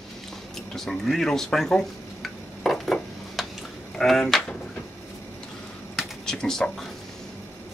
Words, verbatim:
Just a little sprinkle. And chicken stock.